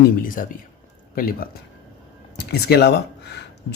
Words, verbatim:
नहीं मिली साहब ये, पहली बात। इसके अलावा